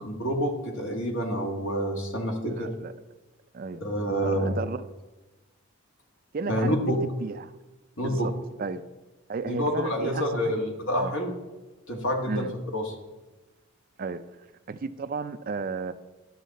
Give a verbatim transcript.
كان بروبوك تقريبا او استنى لا افتكر. لا ايوه آه، انت قربت. كأنك آه، حاجة نوت بتكتب بوك. بيها. نوت بالظبط بوك. ايوه. هي دي هي برضه من فعلا هي الاجهزه احسن. اللي بتاعها اه. حلو، تنفعك جدا في امم الدراسه. ايوه. اكيد طبعا. آه